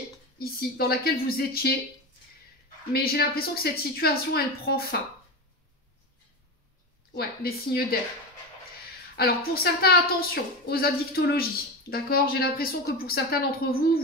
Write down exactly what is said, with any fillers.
ici, dans laquelle vous étiez. Mais j'ai l'impression que cette situation, elle prend fin. Ouais, les signes d'air. Alors, pour certains, attention aux addictologies. D'accord? J'ai l'impression que pour certains d'entre vous,